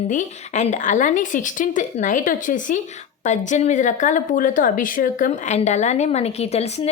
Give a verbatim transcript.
And అలానే sixteenth night వచ్చేసి పద్దెనిమిది రకాల పూలతో అభిషేకం. అండ్ అలానే మనకి తెలిసిందే